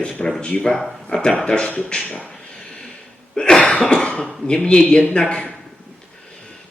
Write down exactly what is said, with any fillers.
jest prawdziwa, a tamta sztuczna. Niemniej jednak